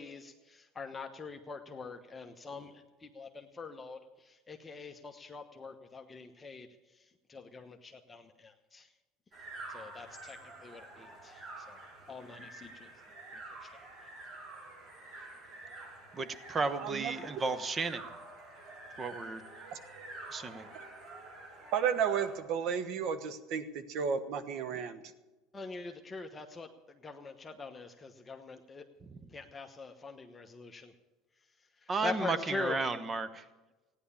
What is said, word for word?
employees are not to report to work, and some people have been furloughed, aka supposed to show up to work without getting paid until the government shutdown ends. So that's technically what it means. So all ninety seats have been pushed out. Which probably involves Shannon, what we're assuming. I don't know whether to believe you or just think that you're mucking around. Telling you the truth, that's what the government shutdown is, because the government it can't pass a funding resolution. I'm mucking true. around, Mark.